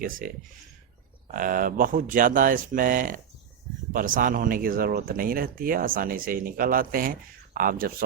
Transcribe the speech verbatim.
से बहुत ज़्यादा इसमें परेशान होने की ज़रूरत नहीं रहती है, आसानी से ही निकल आते हैं। आप जब